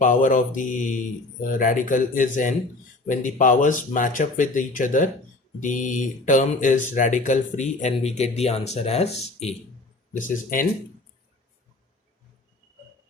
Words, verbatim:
power of the uh, radical is n. When the powers match up with each other, the term is radical free and we get the answer as A. This is n.